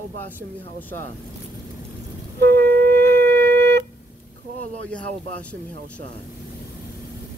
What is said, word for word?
B'Hashem Yahushua. Call Lord Yahweh B'Hashem Yahushua.